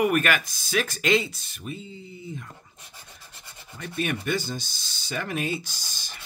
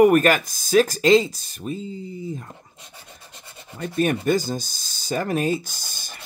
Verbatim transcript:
We got six eights. We might be in business. Seven eights.